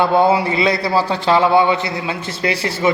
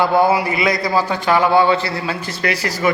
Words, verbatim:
బాగుంది. ఇల్లు అయితే మాత్రం చాలా బాగా వచ్చింది. మంచి స్పేసియస్గా